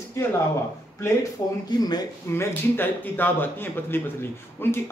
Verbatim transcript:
इसके अलावा प्लेटफॉर्म की मैगजीन टाइप किताब आती है पतली पतली, उनकी